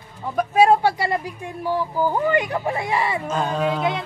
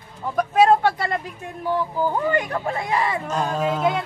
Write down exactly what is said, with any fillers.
O, pero pagka nabiktin mo ko, huy, ikaw pala yan. Uh, ganyan